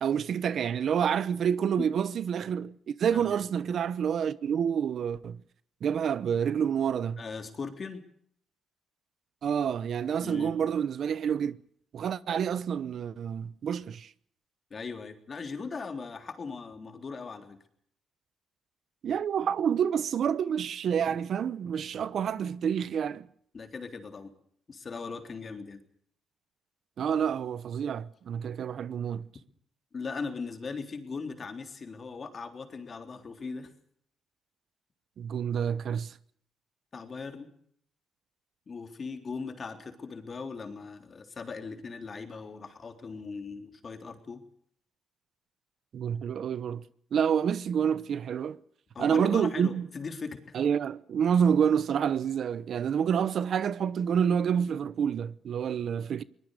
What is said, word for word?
او مش تيكي تاكا، يعني اللي هو عارف الفريق كله بيباصي في الاخر زي جون ارسنال كده، عارف اللي هو جيرو جابها برجله من ورا ده. آه سكوربيون. اه يعني ده مثلا جون برضو بالنسبه لي حلو جدا، وخد عليه اصلا آه، بوشكاش. ايوه ايوه، لا جيرو ده ما- حقه م- مهدور قوي على فكره. يعني هو حقه مهدور، بس برضو مش يعني فاهم، مش اقوى حد في التاريخ يعني. ده كده كده طبعا، بس لا الواد كان جامد يعني. اه لا هو فظيع، انا كده كده بحبه موت. لا انا بالنسبه لي في الجون بتاع ميسي اللي هو وقع بواتنج على ظهره فيه ده، الجون ده كارثه. بتاع بايرن. وفي جون بتاع اتلتيكو بالباو لما سبق الاتنين اللعيبه وراح قاطم وشويه ار اتنين. جون حلو قوي برضو، لا هو ميسي جوانه كتير حلوه. هو انا كل جوانه برضو حلو تدي الفكره. هي معظم جوانه الصراحه لذيذه قوي، يعني ده ممكن ابسط حاجه تحط الجون اللي هو جابه في ليفربول ده اللي هو الفريك.